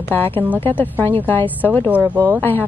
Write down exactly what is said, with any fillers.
back and look at the front, you guys, so adorable. I have